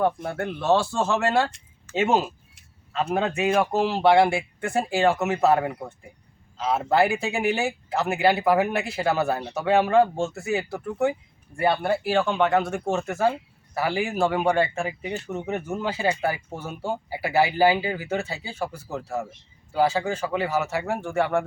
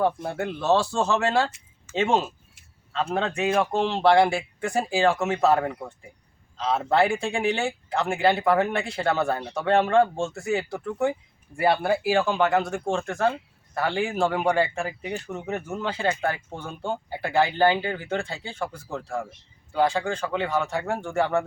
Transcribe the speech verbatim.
আপনাদের লসও হবে না এবং আপনারা যেই রকম বাগান দেখতেছেন এই রকমই পারবেন করতে। আর বাইরে থেকে নিলে আপনি গ্যারান্টি পাবেন নাকি সেটা আমরা জানি না, তবে আমরা বলতেছি এতটুকুই যে আপনারা এরকম বাগান যদি করতে চান তাহলে নভেম্বরের এক তারিখ থেকে শুরু করে জুন মাসের এক তারিখ পর্যন্ত একটা গাইডলাইনের ভিতরে থেকে সব কিছু করতে হবে। তো আশা করি সকলেই ভালো থাকবেন। যদি আপনাদের